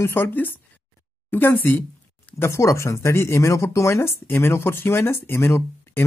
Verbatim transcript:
you solve this, you can see the four options, that is M n O four two minus, M n O four three minus, M n O